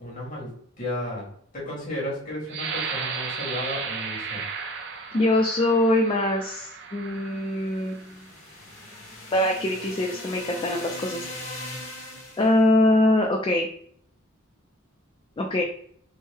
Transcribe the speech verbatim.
Una malteada. ¿Te consideras que eres una persona más salada o muy dulcera? Yo soy más... mm, ay, qué difícil, es que me encantan ambas cosas. Ah, ok, ok.